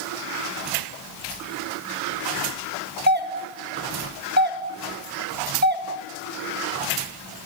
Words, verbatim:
(no speech)